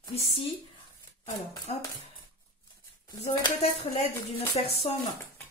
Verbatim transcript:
ici. Alors, hop. Vous aurez peut-être l'aide d'une personne